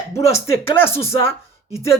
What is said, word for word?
Pour rester clair sur ça, il te